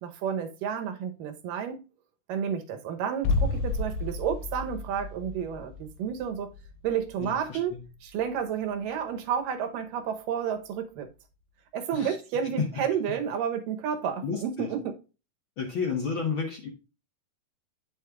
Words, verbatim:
nach vorne ist ja, nach hinten ist nein, dann nehme ich das. Und dann gucke ich mir zum Beispiel das Obst an und frage irgendwie, oder dieses Gemüse und so, will ich Tomaten, ja, schlenker so hin und her und schaue halt, ob mein Körper vor oder zurückwippt. Es ist so ein bisschen wie Pendeln, aber mit dem Körper. Lustig. Okay, und so dann wirklich